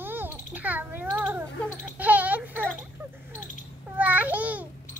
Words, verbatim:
ทำลูกเอ็กซ์วาย